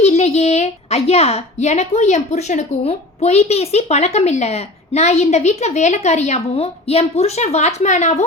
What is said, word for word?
இல்லையே ஐயா, எனக்கும் என் புருஷனுக்கும் பொய் பேசி பழக்கம் இல்ல. நான் இந்த வீட்ல வேலைக்காரியாவும் என் புருஷன் வாட்ச்மேனாவும்